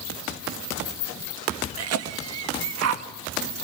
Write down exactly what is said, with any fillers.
(no speech)